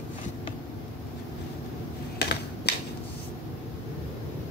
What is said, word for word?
(no speech)